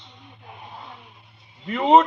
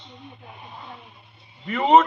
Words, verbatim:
ब्यूट